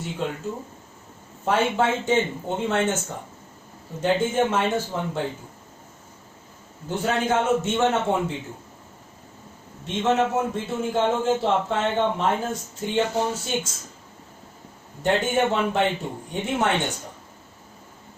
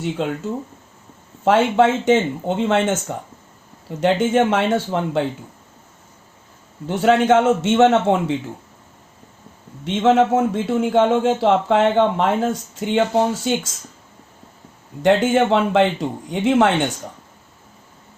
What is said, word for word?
Equal to five by ten, वो भी minus का, तो that is a minus one by two. दूसरा निकालो B one upon B to, B one upon B to निकालोगे तो आपका आएगा minus three upon six, that is a one by two, ये भी माइनस का।